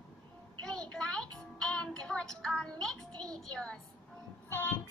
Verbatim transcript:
Click likes and watch on next videos. Thanks.